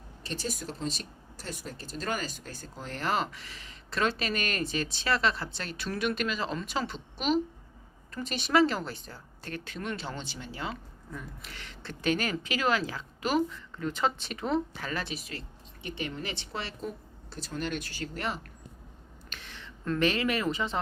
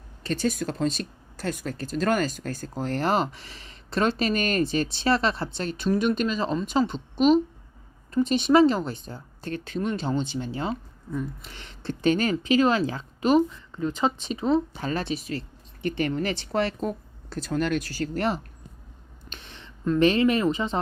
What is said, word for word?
개체수가 번식할 수가 있겠죠. 늘어날 수가 있을 거예요. 그럴 때는 이제 치아가 갑자기 둥둥 뜨면서 엄청 붓고 통증이 심한 경우가 있어요. 되게 드문 경우지만요. 음, 그때는 필요한 약도 그리고 처치도 달라질 수 있기 때문에 치과에 꼭 그 전화를 주시고요. 음, 매일매일 오셔서